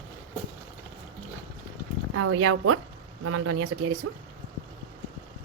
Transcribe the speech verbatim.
আৰু ইয়াৰ ওপৰত অলপমান ধনিয়া ছটিয়াই দিছোঁ।